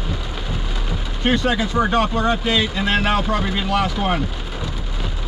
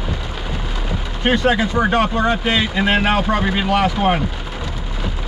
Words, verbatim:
Two seconds for a Doppler update, and then that'll probably be the last one.